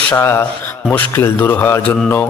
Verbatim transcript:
সমস্যা মুশকিল দূর হওয়ার জন্য